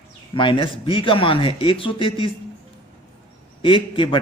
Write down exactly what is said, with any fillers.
minus B का मान है एक सौ तैंतीस, एक के